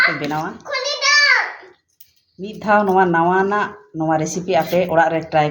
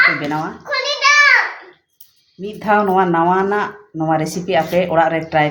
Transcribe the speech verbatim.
बेनावा मी धाव नवा नवाना नवा रेसिपी आपे ओड़ा रे ट्राई